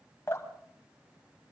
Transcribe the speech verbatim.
(no speech)